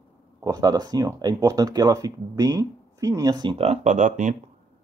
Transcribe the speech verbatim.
cortada assim, ó. É importante que ela fique bem fininha assim, tá? Para dar tempo